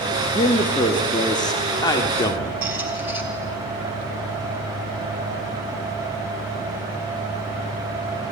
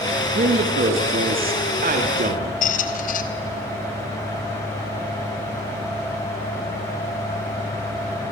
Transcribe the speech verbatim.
In the first place, I don't.